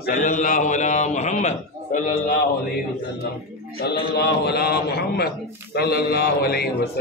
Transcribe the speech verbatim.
सल्लल्लाहु अला मुहम्मद सल्लल्लाहु अलैहि वसल्लम सल्लल्लाहु अला मुहम्मद सल्लल्लाहु अलैहि वसल्लम।